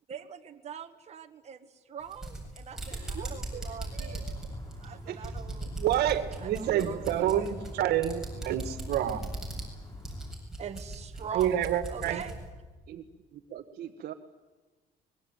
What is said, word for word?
They looking downtrodden and strong, and I said, I don't belong here. I said, I don't. What? You said downtrodden and strong. And strong. You right, okay? Right? You, you keep going.